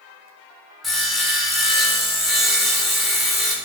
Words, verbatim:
(no speech)